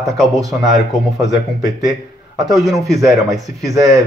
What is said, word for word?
atacar o Bolsonaro como fazer com o P T. Até hoje não fizeram, mas se fizer